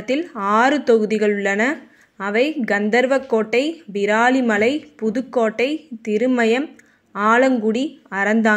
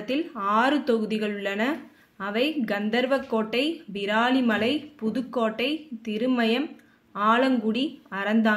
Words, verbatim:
ஆறு தொகுதிகள் உள்ளன. அவை கந்தர்வக்கோட்டை, விராலிமலை, புதுக்கோட்டை, திருமயம், ஆலங்குடி, அறந்தாங்கி.